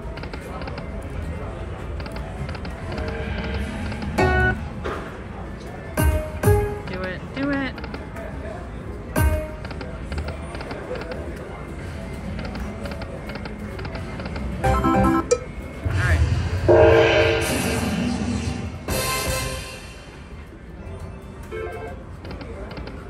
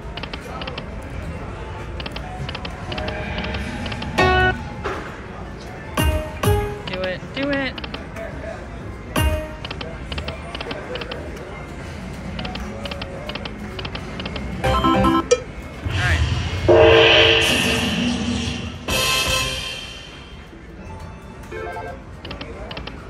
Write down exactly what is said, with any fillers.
Do it, do it.